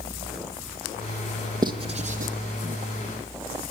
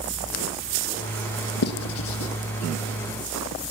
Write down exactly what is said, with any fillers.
(no speech)